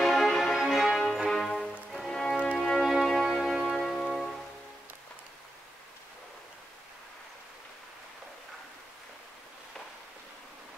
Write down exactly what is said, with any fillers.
(no speech)